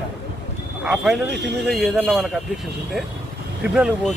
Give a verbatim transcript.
ఆ ఫైనలిస్ట్ మీద ఏదన్నా మనకు అబ్జెక్షన్స్ ఉంటే ట్రిబ్యునల్కి పోవచ్చు.